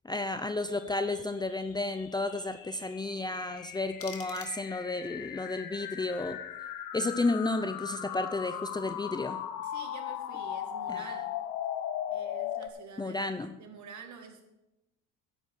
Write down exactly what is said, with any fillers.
a, a los locales donde venden todas las artesanías, ver cómo hacen lo del, lo del vidrio. Eso tiene un nombre, incluso esta parte de justo del vidrio. Sí, yo me fui, es Murano, es la ciudad de, Murano. de Murano, es